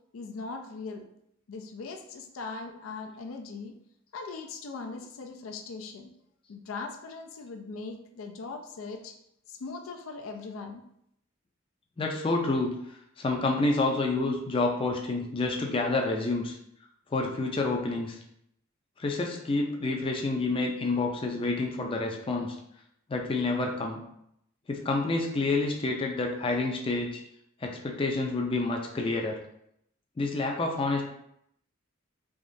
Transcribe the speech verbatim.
is not real. This wastes time and energy and leads to unnecessary frustration. Transparency would make the job search smoother for everyone. That's so true. Some companies also use job postings just to gather resumes for future openings. Freshers keep refreshing email inboxes waiting for the response that will never come. If companies clearly stated that hiring stage expectations would be much clearer. This lack of honest